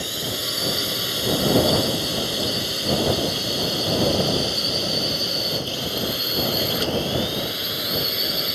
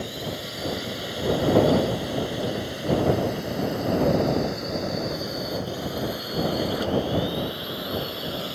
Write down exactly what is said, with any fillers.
(no speech)